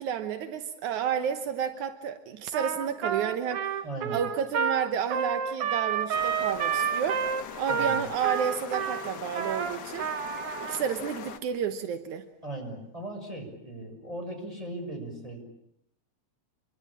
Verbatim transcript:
eylemleri ve aileye sadakat ikisi arasında kalıyor. Yani hem Aynen. avukatın verdiği ahlaki davranışta kalmak istiyor ama bir yandan aileye sadakatle bağlı olduğu için ikisi arasında gidip geliyor sürekli. Aynen. Ama şey, e, oradaki şeyi belirse,